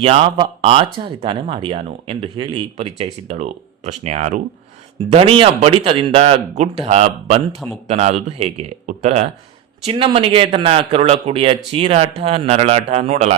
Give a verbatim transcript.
ಯಾವ ಆಚಾರಿ ತಾನೇ ಮಾಡಿಯಾನು ಎಂದು ಹೇಳಿ ಪರಿಚಯಿಸಿದ್ದಳು. ಪ್ರಶ್ನೆ ಆರು. ದಣಿಯ ಬಡಿತದಿಂದ ಗುಡ್ಡ ಬಂಧ ಮುಕ್ತನಾದುದು ಹೇಗೆ? ಉತ್ತರ. ಚಿನ್ನಮ್ಮನಿಗೆ ತನ್ನ ಕರುಳ ಕುಡಿಯ ಚೀರಾಟ ನರಳಾಟ ನೋಡಲಾಗ